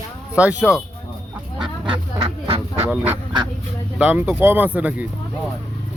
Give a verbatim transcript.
চারশো দাম তো কম আছে নাকি?